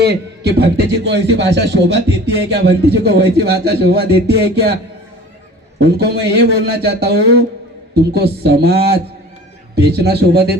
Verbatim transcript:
कि भक्ति को ऐसी भाषा शोभा देती है क्या, बंती जी को वैसी भाषा शोभा देती है क्या। उनको मैं ये बोलना चाहता हूँ, तुमको समाज बेचना शोभा देता